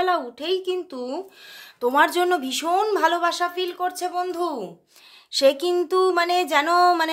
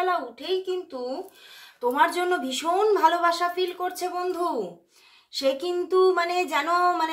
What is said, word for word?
বেলা উঠেই কিন্তু তোমার জন্য ভীষণ ভালোবাসা ফিল করছে বন্ধু। সে কিন্তু মানে যেন মানে